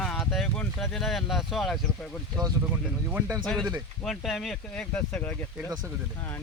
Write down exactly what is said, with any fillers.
आता हे गुंठा दिला यांना सोळाशे रुपये गुंठा सोळाशे रुपये गुंठा म्हणजे वन टाइम सगळं दिले वन टाइम एक एकदाच सगळं घेतलं एकदा सगळं दिले.